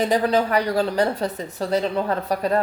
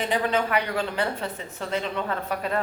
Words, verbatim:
They never know how you're going to manifest it, so they don't know how to fuck it up.